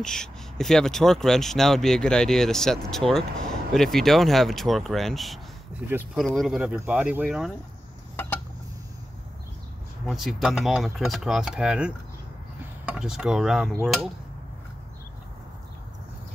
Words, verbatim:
If you have a torque wrench, now would be a good idea to set the torque. But if you don't have a torque wrench, you just put a little bit of your body weight on it. Once you've done them all in a crisscross pattern, just go around the world.